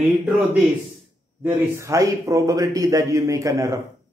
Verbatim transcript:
redraw this, there is high probability that you make an error.